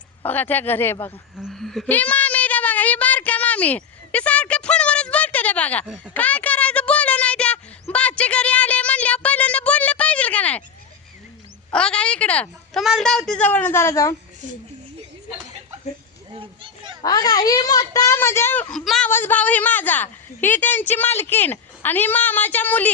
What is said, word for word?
बघा त्या घरी आहे बघा ही मामी द्या बघा ही बारक्या मामी ही सारखे फोनवरच बोलते रे बघा काय करायचं बोल नाही त्या बाचे घरी आले म्हणल्या पहिल्यांदा बोललं पाहिजे का नाही बघा इकडं तुम्हाला दावती जवळ जरा जाऊन बघा ही मोठा म्हणजे मावस भाऊ ही माझा ही त्यांची मालकीण आणि मामाच्या मुली